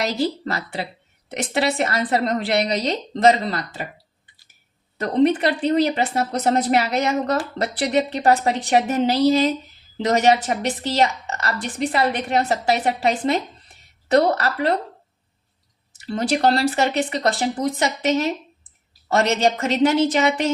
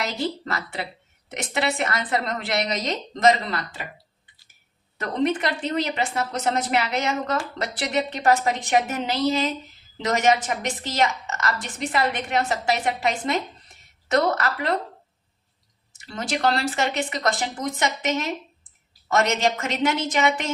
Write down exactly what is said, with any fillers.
आएगी मात्रक। तो इस तरह से आंसर में हो जाएगा ये वर्ग मात्रक। तो उम्मीद करती हूँ ये प्रश्न आपको समझ में आ गया होगा। बच्चों यदि आपके पास परीक्षा अध्ययन नहीं है दो हज़ार छब्बीस की, या आप जिस भी साल देख रहे हो सत्ताईस अट्ठाईस में, तो आप लोग मुझे कमेंट्स करके इसके क्वेश्चन पूछ सकते हैं। और यदि आप खरीदना नहीं चाहते हैं